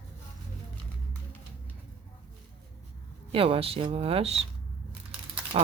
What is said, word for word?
Yavaş yavaş